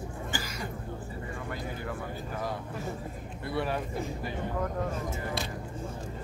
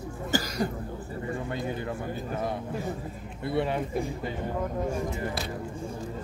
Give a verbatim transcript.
Non ho mai visto la maldità.